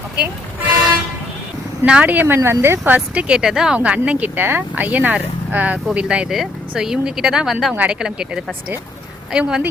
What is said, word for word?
Okay. Nadiamman வந்து first கேட்டது அவங்க அண்ணன் கிட்ட, ஐயனார் கோவில் தான் இது. ஸோ இவங்க கிட்ட தான் வந்து அவங்க அடைக்கலம் கேட்டது ஃபஸ்ட்டு. இவங்க வந்து